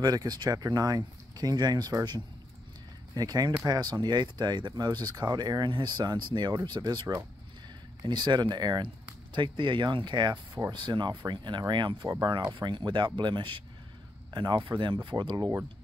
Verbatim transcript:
Leviticus chapter nine, King James Version. And it came to pass on the eighth day that Moses called Aaron and his sons and the elders of Israel. And he said unto Aaron, Take thee a young calf for a sin offering, and a ram for a burnt offering without blemish, and offer them before the Lord.